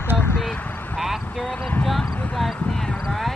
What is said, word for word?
Sophie, after the jump, we got Santa, right?